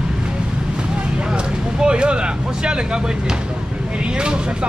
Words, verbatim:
不过以后的，我写两个袂记，下年我选三。